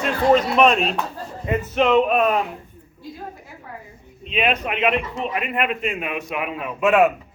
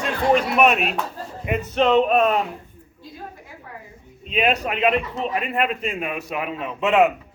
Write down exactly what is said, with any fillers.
for his money, and so um. Did you have an air fryer? Yes, I got it cool. I didn't have it then though, so I don't know. But um.